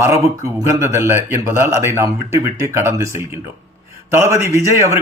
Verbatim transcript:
மரபுக்கு உகந்ததல்ல என்பதால் அதை நாம் விட்டுவிட்டு கடந்து செல்கின்றோம். தளபதி விஜய் அவர்கள்